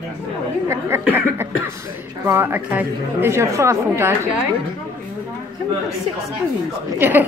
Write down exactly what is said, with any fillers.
Right, okay. Here's your trifle, Dad. Can we have six spoons, please?